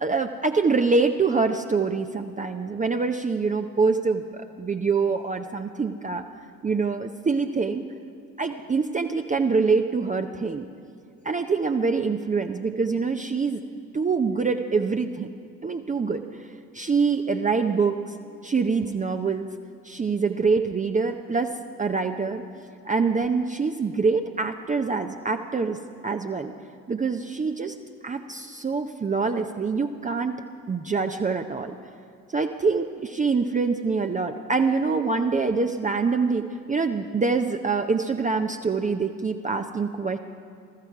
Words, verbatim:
uh, I can relate to her story sometimes. Whenever she, you know, posts a video or something, uh, you know, silly thing, I instantly can relate to her thing. And I think I'm very influenced because, you know, she's too good at everything. I mean, too good. She writes books, she reads novels, she's a great reader plus a writer, and then she's great actors as actors as well because she just acts so flawlessly. You can't judge her at all. So I think she influenced me a lot. And you know, one day I just randomly, you know, there's uh, Instagram story, they keep asking que-